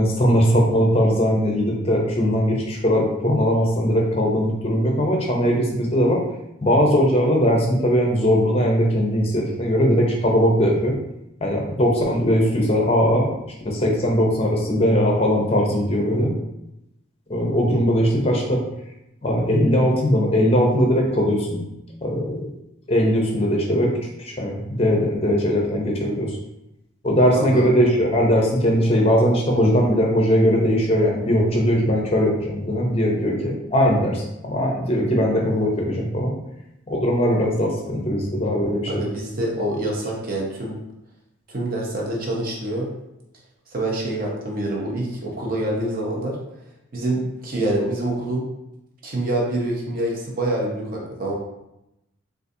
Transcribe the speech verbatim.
Standart sapmalı tarzı haline gidip de şuradan geçip şu kadar puan alamazsan direkt kaldığın bir durum yok ama çan eğrisimizde de var. Bazı hocalar da dersin tabii hem zorluğuna hem de kendi inisiyatifine göre direkt katalog da yapıyor. Yani doksan ve üstüyse A A, işte seksen doksan arası B A falan tarzı gidiyor böyle. O durumda da işte kaçta? elli altında mı? elli altıda direkt kalıyorsun. elli üstünde de işte böyle küçük küçük yani D derecelerden geçebiliyorsun. O dersine göre değişiyor. Her dersin kendi şeyi. Bazen işte hocadan bile hocaya göre değişiyor yani. Bir hoca diyor ki ben kör yapacağım falan. Diğeri diyor ki aynı ders. Ama diyor ki ben de hızlı yapacağım falan. O durumlar biraz daha sıkıntı bizde. Daha böyle bir şey. Kanka bizde o yasak yani tüm tüm derslerde çalışılıyor. İşte ben şey yaptım bilirim bu ilk okula geldiğim zamanlar. Bizim ki yani bizim okulun kimya bir ve kimya ikisi bayağı büyük hakikaten.